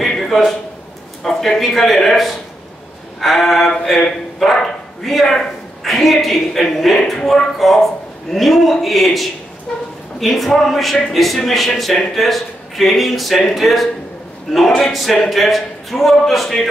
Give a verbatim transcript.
because of technical errors, uh, uh, but we are creating a network of new age information dissemination centers, training centers, knowledge centers throughout the state